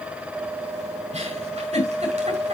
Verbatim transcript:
(no speech)